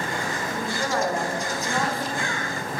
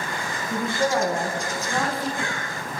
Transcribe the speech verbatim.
Dimitrovaya, Traffic